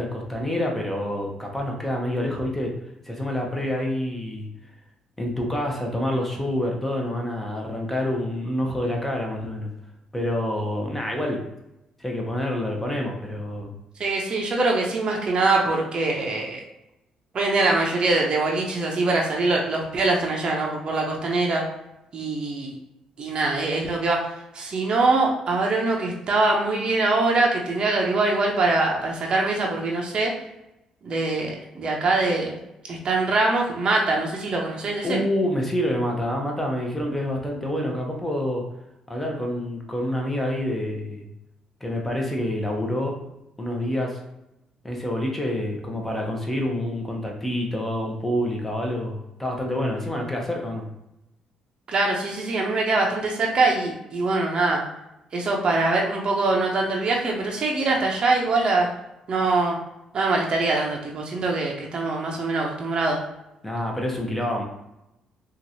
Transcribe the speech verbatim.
Costanera, pero capaz nos queda medio lejos, ¿viste? Si hacemos la previa ahí en tu casa, tomar los Uber, todo, nos van a arrancar un, un ojo de la cara, más o menos. Pero, nada, igual, si hay que ponerlo, lo ponemos, pero... Sí, sí, yo creo que sí, más que nada porque eh, hoy en día la mayoría de, de boliches así para salir, los, los piolas están allá, ¿no? Por, por la Costanera y, y nada, es lo que va. Si no, habrá uno que estaba muy bien ahora, que tendría que averiguar igual para, para sacar mesa, porque no sé, de, de acá de Stan Ramos, Mata, no sé si lo conocés ese. Uh, me sirve Mata, ¿eh? Mata me dijeron que es bastante bueno, capaz puedo hablar con, con una amiga ahí de que me parece que laburó unos días en ese boliche como para conseguir un, un contactito, un público o algo. Está bastante bueno, encima nos queda cerca, ¿no? Claro, sí, sí, sí, a mí me queda bastante cerca y, y bueno, nada, eso para ver un poco, no tanto el viaje, pero si hay que ir hasta allá, igual a, no, no me molestaría tanto, tipo, siento que, que estamos más o menos acostumbrados. Nah, pero es un quilombo.